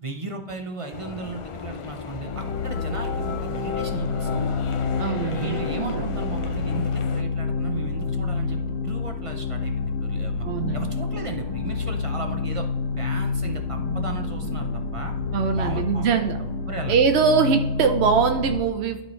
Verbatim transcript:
వెయ్యి రూపాయలు ఐదు వందలు టికెట్లు మార్చుకుంటే అక్కడ జనాలకి ఒక ఇరిటేషన్ వస్తుంది. వీళ్ళు ఏమనుకుంటున్నారు మమ్మల్ని ఎందుకు టికెట్లు ఆడుకున్నారు మేము ఎందుకు చూడాలని చెప్పి ట్రూ అట్లా స్టార్ట్ అయిపోయింది. ఇప్పుడు ఎవరు చూడలేదండి ప్రీమియర్ షోలు చాలా మటుకు ఏదో ఫ్యాన్స్ ఇంకా తప్పదు అన్నట్టు చూస్తున్నారు తప్ప అవునండి నిజంగా ఏదో హిట్ బాగుంది మూవీ